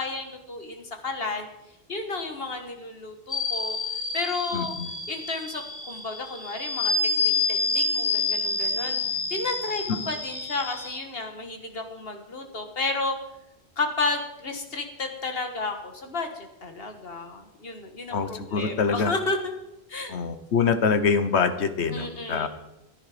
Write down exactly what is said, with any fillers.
kayang lutuin sa kalan, yun lang yung mga niluluto ko. Pero Mm. in terms of, kumbaga, kunwari, mga technique-technique, kung ga- ganun-ganon, tinatry ko pa din siya kasi yun nga, mahilig akong magluto. Pero kapag restricted talaga ako, sa budget talaga. Yun, yun ang Oo, siguro problema. talaga, oo, una talaga yung budget, eh, 'no, sa Mm.